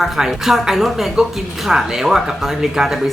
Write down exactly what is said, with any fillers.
ฆ่าใครฆ่าไอรอนแมนก็กินขาดแล้วอะกัปตันอเมริกาจะไป